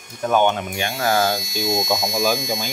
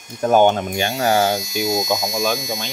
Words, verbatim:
Cái lo này mình gắn kêu con không có lớn cho máy